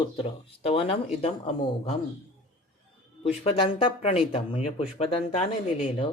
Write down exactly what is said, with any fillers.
स्तोत्र स्तवनम इदम अमोघम पुष्पदंत प्रणीतम म्हणजे पुष्पदंताने लिहिलेलं